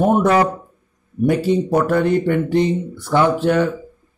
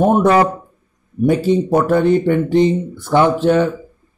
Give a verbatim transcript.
fond of making pottery, painting, sculpture,